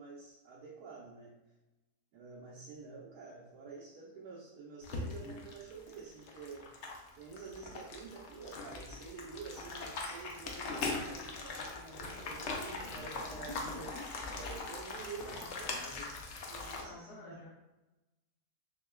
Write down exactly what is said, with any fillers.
mais adequado, né? Ah, mas se não, cara, fora isso, tanto que meus, meus tênis eu compro na Shopee, assim, porque tem uns às vezes que é trinta pila, cara, se ele dura assim, seis meses,